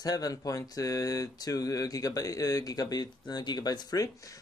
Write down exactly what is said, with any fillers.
seven point two gigabyte, uh, gigabit, uh, gigabytes free.